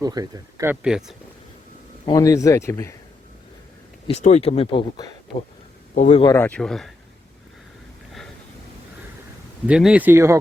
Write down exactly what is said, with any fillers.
Слухайте, капець. Он із этими. І стойками повиворачував. Денис і його